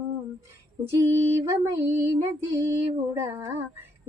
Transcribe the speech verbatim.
జీవమైన దేవుడా